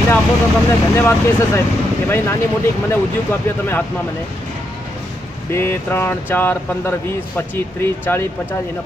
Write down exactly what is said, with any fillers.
આપો તો તમને ધન્યવાદ કહેશે સાહેબ કે ભાઈ નાની મોટી મને ઉદ્યોગ આપ્યો તમે હાથમાં મને બે ત્રણ ચાર પંદર વીસ પચીસ ત્રીસ ચાલીસ પચાસ એના